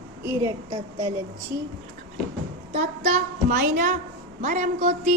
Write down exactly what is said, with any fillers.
ഇരട്ടത്തലച്ചി, തത്ത, മൈന, മരം കൊത്തി.